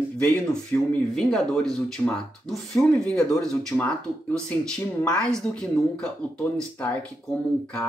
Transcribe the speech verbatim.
veio no filme Vingadores Ultimato. No filme Vingadores Ultimato, eu senti mais do que nunca o Tony Stark como um cara